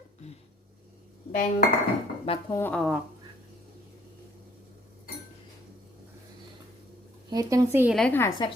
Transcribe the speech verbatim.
แบ่งบักฮูออกเฮ็ดจังซี่เลยค่ะ